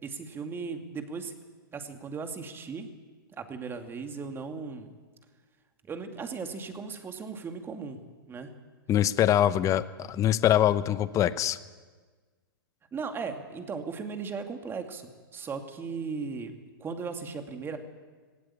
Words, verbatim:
esse filme, depois, assim, quando eu assisti a primeira vez, eu não... Eu não, assim, assisti como se fosse um filme comum, né? Não esperava, não esperava algo tão complexo. Não, é, então, o filme ele já é complexo, só que quando eu assisti a primeira,